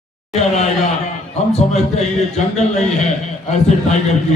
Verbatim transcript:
हम समझते हैं ये जंगल नहीं है, ऐसे टाइगर की